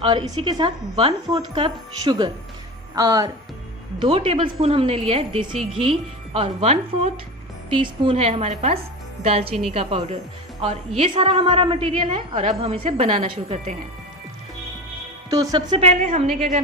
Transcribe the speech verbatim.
और इसी के साथ वन फोर्थ कप शुगर और दो टेबलस्पून हमने लिया है देसी घी और वन फोर्थ टीस्पून है हमारे पास दालचीनी का पाउडर। और ये सारा हमारा मटेरियल है और अब हम इसे बनाना शुरू करते हैं। तो सबसे पहले हमने क्या करना